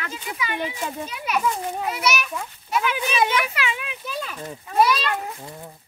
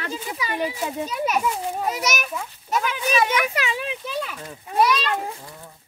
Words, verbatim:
आधी प्लेट का दे